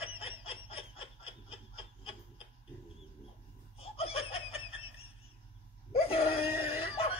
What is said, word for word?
(no speech)